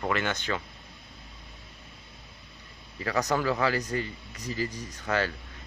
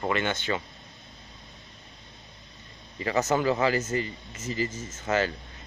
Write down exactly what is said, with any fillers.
pour les nations. Il rassemblera les exilés d'Israël